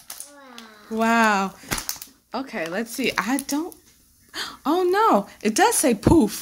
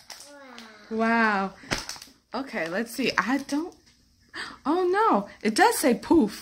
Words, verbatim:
Wow. Wow. Okay, let's see. I don't. Oh, no. It does say poof.